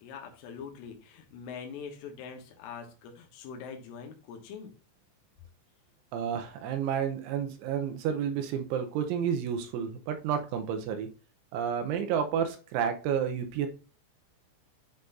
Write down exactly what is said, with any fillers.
Yeah, absolutely. Many students ask, should I join coaching? Uh, and my ans- answer will be simple. Coaching is useful, but not compulsory. Uh, many toppers crack uh, U P S